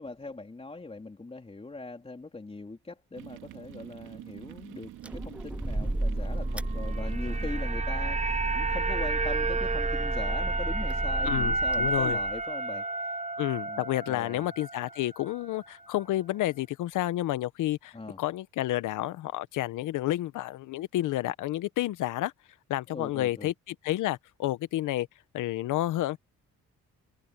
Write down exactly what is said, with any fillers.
Nhưng mà theo bạn nói như vậy mình cũng đã hiểu ra thêm rất là nhiều cách để mà có thể, gọi là, hiểu được cái thông tin nào là giả là thật rồi. Và nhiều khi là người ta cũng không có quan tâm tới cái thông tin giả nó có đúng hay sai, miễn Ừm, sao là đúng nó có rồi. lợi, phải hông bạn? Ừm, Ừm, đặc biệt là nếu rồi, mà tin giả thì cũng không gây vấn đề gì thì không sao, nhưng mà nhiều khi ờ, có những kẻ lừa đảo á, họ chèn những cái đường link vào những cái tin lừa đảo những cái tin giả đó, làm cho ừ, mọi ừ, người ừ. thấy thấy là, ồ, cái tin này, ừ, nó h